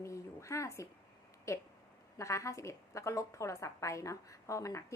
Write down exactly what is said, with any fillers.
มีอยู่ห้าสิบเอ็ดนะคะห้าสิบเอ็ดแล้วก็ลบโทรศัพท์ไปเนาะเพราะมันหนัก